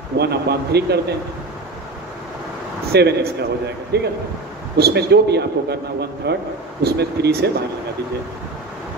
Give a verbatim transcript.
One upon three कर दें, seven x का हो जाएगा। ठीक है, उसमें जो भी आपको करना वन थर्ड, उसमें थ्री से भाग लगा दीजिए।